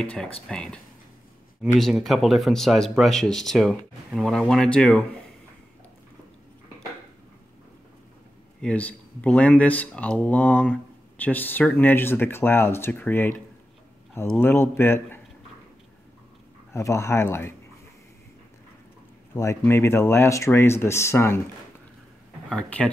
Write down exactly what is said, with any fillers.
latex paint. I'm using a couple different size brushes too. And what I want to do is blend this along just certain edges of the clouds to create a little bit of a highlight. Like maybe the last rays of the sun are catching